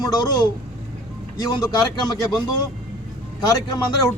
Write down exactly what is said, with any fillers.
ಅವರು ಈ ಒಂದು ಕಾರ್ಯಕ್ರಮಕ್ಕೆ ಬಂದು ಕಾರ್ಯಕ್ರಮ ಅಂದರೆ